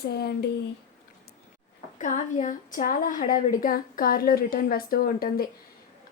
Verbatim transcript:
చేయండి. కావ్య చాలా హడావిడిగా కారులో రిటర్న్ వస్తూ ఉంటుంది.